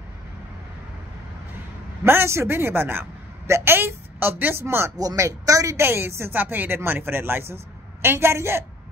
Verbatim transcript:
Mine should have been here by now. The eighth of this month will make thirty days since I paid that money for that license. Ain't got it yet.